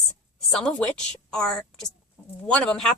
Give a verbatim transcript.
some of which are just, one of them happens